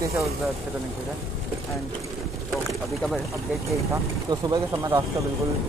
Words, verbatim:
कैसे उस रास्ते को निकला एंड तो अभी का अपडेट यही था। तो सुबह के समय रास्ता बिल्कुल